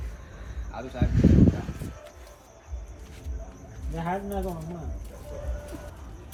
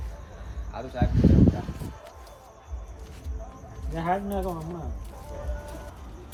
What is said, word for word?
સારું સાહેબ હાડ ના તો હમણાં